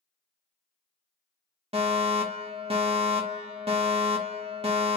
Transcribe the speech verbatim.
(no speech)